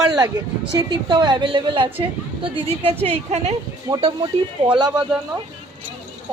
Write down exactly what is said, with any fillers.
লাগে সেই টিপটাও অ্যাভেলেবেল আছে। তো দিদির কাছে এইখানে মোটামুটি পলা বাঁধানো